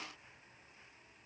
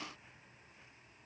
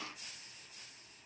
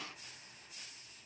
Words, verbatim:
(no speech)